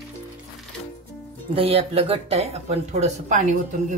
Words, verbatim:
दही आपलं घट्ट आहे, आपण थोडंसं पाणी ओतून घेऊ.